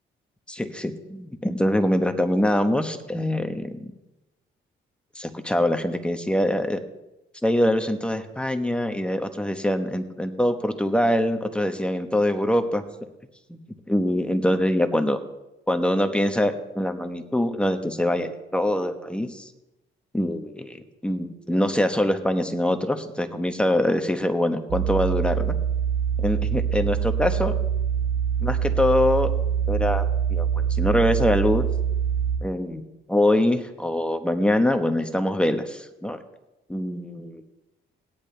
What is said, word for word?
Sí, sí. Entonces, mientras caminábamos, eh, se escuchaba la gente que decía, eh, se ha ido la luz en toda España, y de- otros decían en, en todo Portugal, otros decían en toda Europa. Y entonces ya cuando, cuando uno piensa en la magnitud, ¿no? De que se vaya todo el país, y, y no sea solo España, sino otros, entonces comienza a decirse, bueno, ¿cuánto va a durar, ¿no? En, en nuestro caso, más que todo, era, digamos, bueno, si no regresa la luz eh, hoy o mañana, bueno, necesitamos velas, ¿no? Y